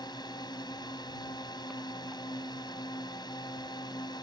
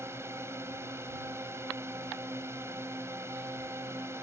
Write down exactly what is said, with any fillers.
(no speech)